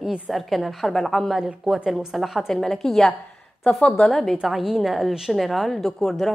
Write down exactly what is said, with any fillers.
رئيس أركان الحرب العامة للقوات المسلحة الملكية تفضل بتعيين الجنرال دكتور